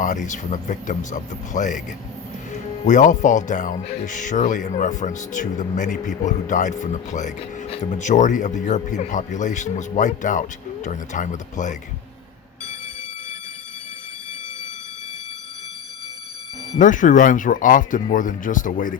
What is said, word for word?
bodies from the victims of the plague. We All Fall Down is surely in reference to the many people who died from the plague. The majority of the European population was wiped out during the time of the plague. Nursery rhymes were often more than just a way to